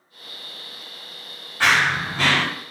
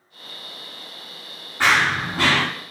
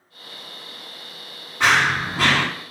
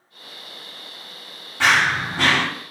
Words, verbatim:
(no speech)